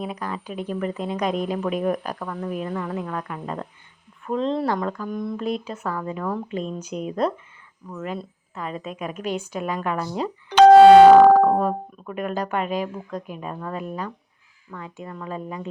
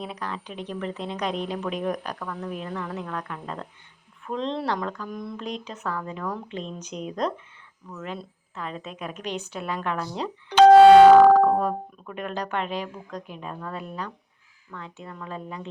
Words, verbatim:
ഇങ്ങനെ കാറ്റടിക്കുമ്പോഴത്തേനും കരിയിലും പൊടികൾ ഒക്കെ വന്ന് വീഴുന്നതാണ് നിങ്ങളാ കണ്ടത്. ഫുൾ നമ്മൾ കംപ്ലീറ്റ് സാധനവും ക്ലീൻ ചെയ്ത് മുഴുവൻ താഴത്തേക്ക് ഇറക്കി വേസ്റ്റ് എല്ലാം കളഞ്ഞ് കുട്ടികളുടെ പഴയ ബുക്കൊക്കെ ഉണ്ടായിരുന്നു അതെല്ലാം മാറ്റി നമ്മളെല്ലാം